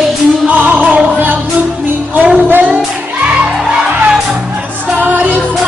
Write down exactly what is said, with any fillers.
You all have looked me over.